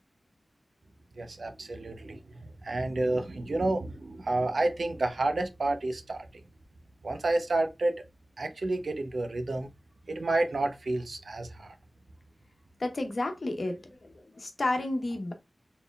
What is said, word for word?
Yes, absolutely. And uh, you know, uh, I think the hardest part is starting. Once I started actually get into a rhythm, it might not feel as hard. That's exactly it. Starting the